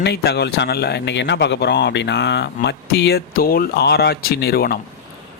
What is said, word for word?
அன்னை தகவல் சேனலில் இன்றைக்கி என்ன பார்க்க போகிறோம் அப்படின்னா, மத்திய தோல் ஆராய்ச்சி நிறுவனம்